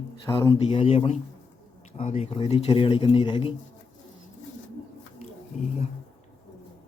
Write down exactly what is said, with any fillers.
ਸਾਰ ਹੁੰਦੀ ਹੈ ਜੀ ਆਪਣੀ। ਆਹ ਦੇਖ ਲਓ ਇਹਦੀ ਛਿਰੇ ਵਾਲੀ ਕੰਨੀ ਰਹਿ ਗਈ। ਠੀਕ ਆ।